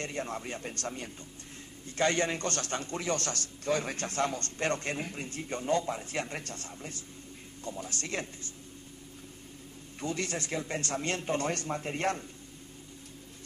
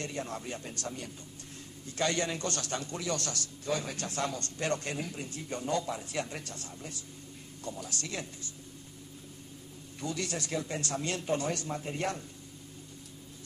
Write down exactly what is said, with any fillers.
ya no habría pensamiento. Y caían en cosas tan curiosas que hoy rechazamos, pero que en un principio no parecían rechazables, como las siguientes. Tú dices que el pensamiento no es material.